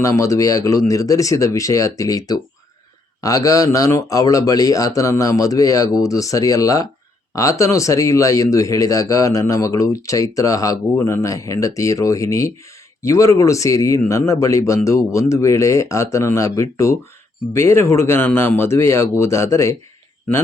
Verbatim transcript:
ನನ್ನ ಮದುವೆಯಾಗಲು ನಿರ್ಧರಿಸಿದ ವಿಷಯ ತಿಳಿಯಿತು. ಆಗ ನಾನು ಅವಳ ಬಳಿ ಆತನನ್ನು ಮದುವೆಯಾಗುವುದು ಸರಿಯಲ್ಲ, ಆತನು ಸರಿಯಿಲ್ಲ ಎಂದು ಹೇಳಿದಾಗ ನನ್ನ ಮಗಳು ಚೈತ್ರ ಹಾಗೂ ನನ್ನ ಹೆಂಡತಿ ರೋಹಿಣಿ ಇವರುಗಳು ಸೇರಿ ನನ್ನ ಬಳಿ ಬಂದು, ಒಂದು ವೇಳೆ ಆತನನ್ನು ಬಿಟ್ಟು ಬೇರೆ ಹುಡುಗನನ್ನು ಮದುವೆಯಾಗುವುದಾದರೆ